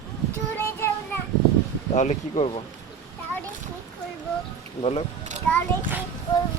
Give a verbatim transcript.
চলে যাব না তাহলে কি করব তাহলে কি করব বলো তাহলে কি করব